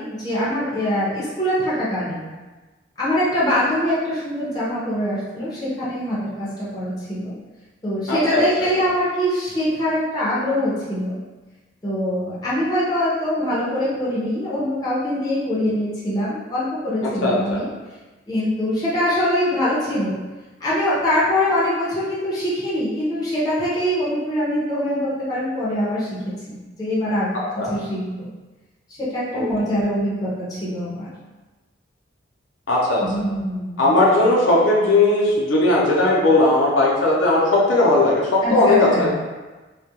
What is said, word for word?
যে আমার অ্যা স্কুলে থাকাকালীন আমার একটা বান্ধবী একটা সুন্দর জামা পরে আসছিল, সেখানেই হাতের কাজটা করা ছিল। তো সেটা আচ্ছা, আচ্ছা। দেখেই আমার কি শেখার একটা আগ্রহ ছিল। তো আমি হয়তো অত ভালো করে করিনি। অন্য কাউকে দিয়েই করিয়ে নিয়েছিলাম। অল্প আচ্ছা, করেছিলাম আচ্ছা। আমি। কিন্তু সেটা আসলেই ভালো ছিল। আমি অ তারপরে অনেক বছর কিন্তু শিখিনি। কিন্তু সেটা থেকেই অনুপ্রাণিত হয়ে বলতে পারেন পরে আবার শিখেছি। যে এবার আরো আচ্ছা। কিছু শিখব। সেটা একটা ওকে। মজার অভিজ্ঞতা ছিল আমার। আচ্ছা, হুম, আচ্ছা। হুম, হুম। আমার জন্য শখের জিনিস যদি আ যেটা আমি বললাম আমার বাইক চালাতে আমার সবথেকে ভাল লাগে। শখ তো আচ্ছা, অনেক আচ্ছা। আছে।